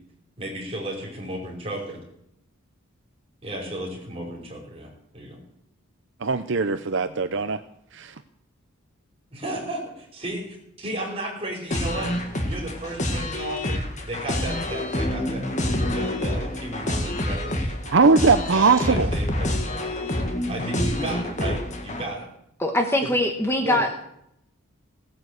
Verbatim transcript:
Maybe she'll let you come over and choke her. Yeah, she'll let you come over and choke her, yeah. There you go. A home theater for that, though, don't I? see? See, I'm not crazy. You know what? You're the first person they got that. They got that. How is that possible? I think you got it, right? You got it. I think we, we got...